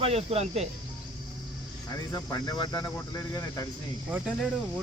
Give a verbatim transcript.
చేసుకున్నారు అంతే. కనీసం పండే పడ్డా కొట్టలేడు కానీ తడిసినాయి కొట్టలేడు.